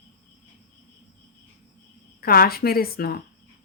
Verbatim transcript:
Kashmiri snow.